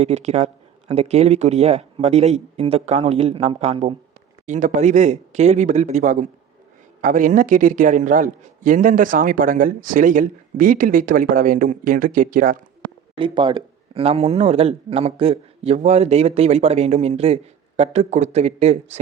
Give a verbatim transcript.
கேட்டிருக்கிறார். அந்த கேள்விக்குரிய பதிலை இந்த காணொளியில் நாம் காண்போம். இந்த பதிவு கேள்வி பதில் பதிவாகும். அவர் என்ன கேட்டிருக்கிறார் என்றால், எந்தெந்த சாமி படங்கள் சிலைகள் வீட்டில் வைத்து வழிபட வேண்டும் என்று கேட்கிறார். வழிபாடு நம் முன்னோர்கள் நமக்கு எவ்வாறு தெய்வத்தை வழிபட வேண்டும் என்று கற்றுக் கொடுத்துவிட்டு